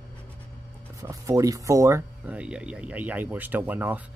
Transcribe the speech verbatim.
forty-four. Uh, yeah, yeah, yeah, yeah. We're still one off.